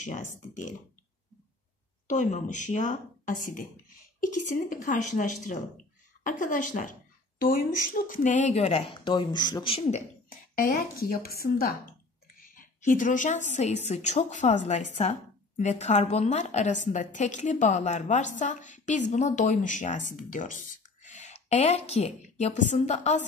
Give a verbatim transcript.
yağ asidi diyelim. Doymamış yağ asidi. İkisini bir karşılaştıralım. Arkadaşlar doymuşluk neye göre doymuşluk? Şimdi eğer ki yapısında hidrojen sayısı çok fazlaysa ve karbonlar arasında tekli bağlar varsa biz buna doymuş yağ asidi diyoruz. Eğer ki yapısında az